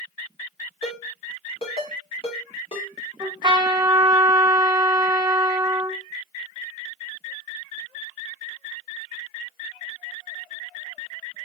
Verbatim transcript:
(no speech)